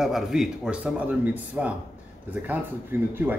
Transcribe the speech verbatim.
Arvit or some other mitzvah, there's a conflict between the two. I